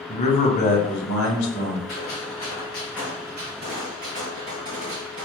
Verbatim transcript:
The riverbed was limestone.